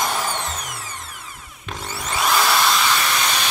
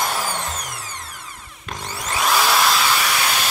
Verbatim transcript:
(no speech)